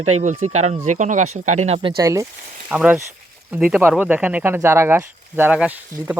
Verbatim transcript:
এটাই বলছি, কারণ যে কোনো ঘাসের কাটিং আপনি চাইলে আমরা দিতে পারবো। দেখেন এখানে জারা ঘাস জারা ঘাস দিতে